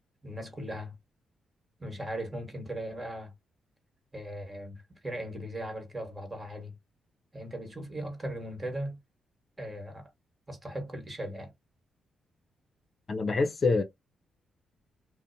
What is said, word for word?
الناس كلها. مش عارف، ممكن تلاقي بقى آه، فرق إنجليزية عملت كده في بعضها عادي. أنت بتشوف إيه أكتر ريمونتادا آه، تستحق الإشادة يعني؟ انا بحس